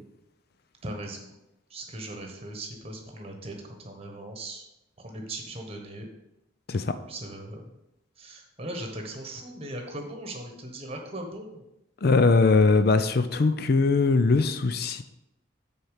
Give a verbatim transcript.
T'as raison. Ce que j'aurais fait aussi, pas se prendre la tête quand t'es en avance, prendre les petits pions de nez. C'est ça. Ça va... Voilà, j'attaque son fou, mais à quoi bon? J'ai envie de te dire, à quoi bon? Euh, bah surtout que le souci,